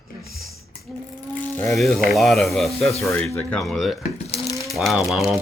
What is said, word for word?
That is a lot of accessories that come with it. Wow, Mama.